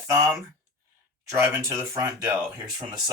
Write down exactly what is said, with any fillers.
thumb, drive into the front dell. Here's from the side.